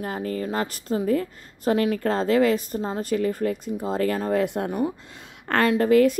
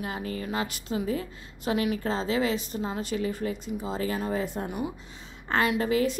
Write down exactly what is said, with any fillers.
కానీ నచ్చుతుంది. సో నేను ఇక్కడ అదే వేస్తున్నాను, చిల్లీ ఫ్లేక్స్ ఇంకా ఆరిగానో వేసాను. అండ్ వేసి